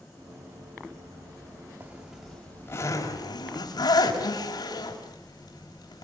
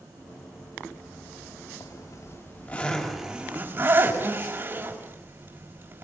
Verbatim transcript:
(no speech)